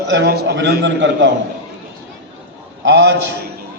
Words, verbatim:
एवं अभिनंदन करता हूं। आज